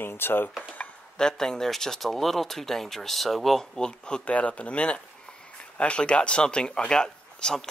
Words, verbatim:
So that thing there's just a little too dangerous. So we'll we'll hook that up in a minute. I actually got something. I got something